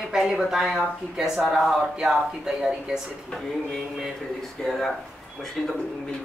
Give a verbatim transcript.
पहले बताएं आपकी कैसा रहा और क्या आपकी तैयारी कैसे थी? मेन में फिजिक्स के मुश्किल तो